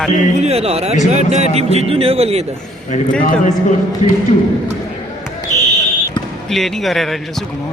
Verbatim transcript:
उनीहरू हराएर नयाँ टिम जित्नु नि हो गोल त त्यही त प्ले नि गरेर घुमाउ